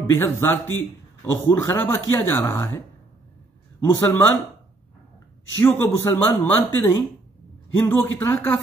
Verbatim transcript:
बेहद जाती और खून खराबा किया जा रहा है। मुसलमान शियों को मुसलमान मानते नहीं, हिंदुओं की तरह काफिर